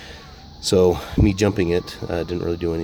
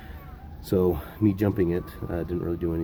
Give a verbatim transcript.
So me jumping it uh, didn't really do anything.